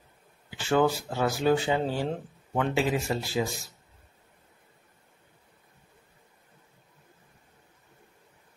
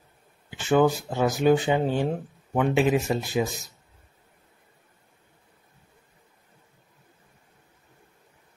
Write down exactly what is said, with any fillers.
It shows resolution in one degree Celsius.